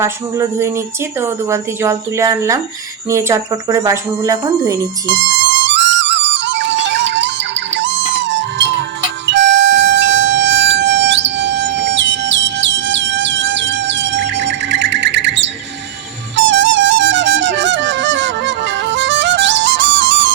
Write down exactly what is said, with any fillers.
বাসনগুলো ধুয়ে নিচ্ছি। তো দু বালতি জল তুলে আনলাম, নিয়ে চটপট করে বাসনগুলো এখন ধুয়ে নিচ্ছি।